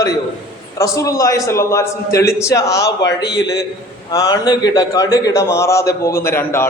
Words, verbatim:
അറിയോ? റസൂലുള്ളാഹി സ്വല്ലല്ലാഹു അലൈഹി വസല്ലം തെളിച്ച ആ വഴിയിൽ അണുകിട കടുകിട മാറാതെ പോകുന്ന രണ്ടാൾ.